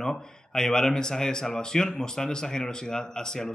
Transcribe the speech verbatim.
¿no? A llevar el mensaje de salvación, mostrando esa generosidad hacia los